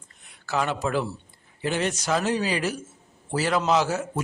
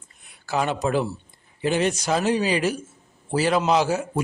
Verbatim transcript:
காணப்படும். எனவே சனிமேடு உயரமாக